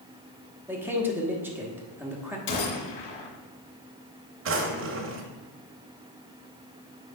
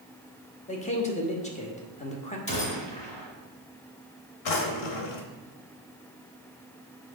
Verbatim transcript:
They came to the lych gate, and the crack